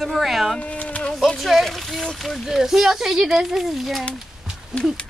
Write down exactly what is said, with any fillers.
them around. I'll trade with you for this. Here, I'll trade you this. This is Jen.